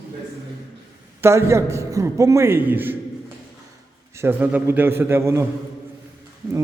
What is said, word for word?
Та як помиєш. Зараз треба буде ось де воно.